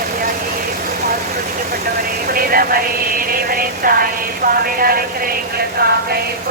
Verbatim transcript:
ஆசீர்வதிக்கப்பட்டவரே, புனித மரியே, இறைவனின் தாயே, பாவிகளாகிய எங்களுக்காக